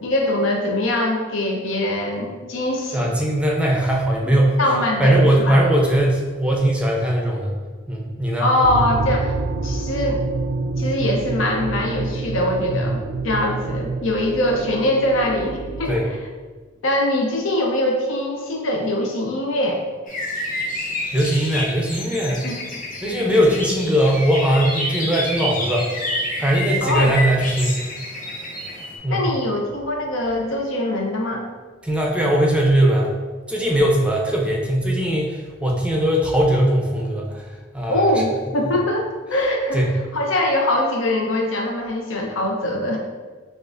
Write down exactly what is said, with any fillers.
应该懂得怎么样给别人惊喜。小金那那也还好，也没有，浪漫反正我反的是吧？正我觉得我挺喜欢看这种的。嗯，你呢？哦，这样其实其实也是蛮蛮有趣的，我觉得这样子有一个悬念在那里。对，嗯，你最近有没有听新的流行音乐？流行音乐，流行音乐，流行音乐没有听新歌，我好像最近都在听老歌，反正那几个人来来哦，去听。那嗯，你有听过那个周杰伦的吗？听啊，对啊，我很喜欢周杰伦，最近没有怎么特别听，最近我听的都是陶喆这种风格，啊、是，哦，对，好像有好几个人跟我讲，他们很喜欢陶喆的。